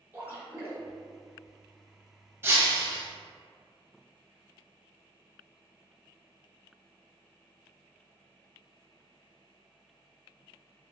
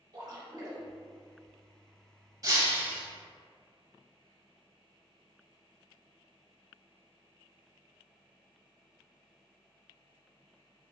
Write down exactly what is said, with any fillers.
(no speech)